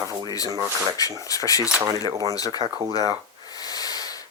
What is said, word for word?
I have all these in my collection, especially tiny little ones. Look how cool they are.